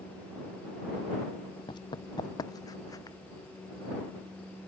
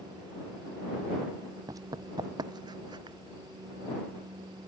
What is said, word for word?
(no speech)